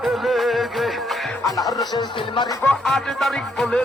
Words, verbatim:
আনার শেষ দিন মারিব আট তারিখ বলে